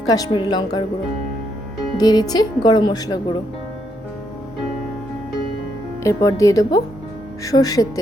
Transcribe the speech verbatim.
কাশ্মীরি লঙ্কার গুঁড়ো, দিয়ে দিচ্ছি গরম মশলা গুঁড়ো, এরপর দিয়ে দেবো সর্ষের তেল।